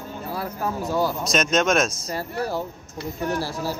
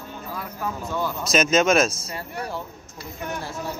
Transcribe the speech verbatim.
Narxdan muzavvar. Pisentliyə bərəz? Pisentli, al. Bu kilo nəşinə